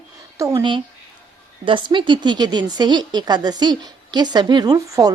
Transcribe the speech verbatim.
तो उन्हें दसवीं तिथि के दिन से ही एकादशी के सभी रूल फॉलो